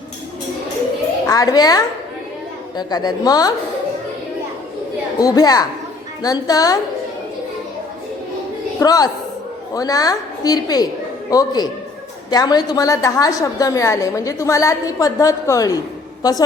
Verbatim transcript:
आडव्या टकारात, मग उभ्या, नंतर क्रॉस, हो ना, तिरपे. ओके, त्यामुळे तुम्हाला दहा शब्द मिळाले. म्हणजे तुम्हाला ती पद्धत कळली. कसं